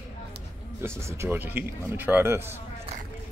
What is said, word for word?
This is the Georgia Heat. Let me try this.